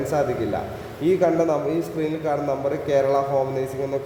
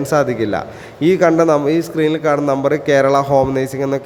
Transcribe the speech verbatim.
സാധിക്കില്ല. ഈ കണ്ട ഈ സ്ക്രീനിൽ കാണുന്ന നമ്പർ കേരള ഹോം നേഴ്സിംഗ് എന്ന